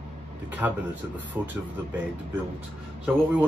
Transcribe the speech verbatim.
the cabinet at the foot of the bed built. So what we want